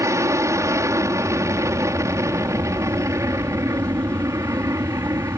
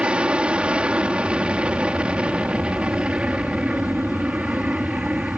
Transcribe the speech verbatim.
(no speech)